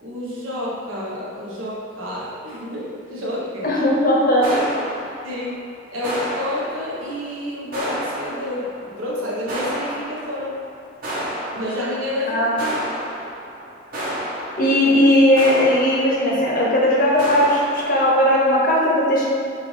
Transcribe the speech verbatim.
O Joca, Joca, Joker. Sim, é o Joca e o Brotzeit. Brotzeit, eu nem sei quem que foram. Mas já ninguém vai ficar. Ah, e, e, e imagina assim, a cada jogada acabas de buscar ao baralho uma carta para teres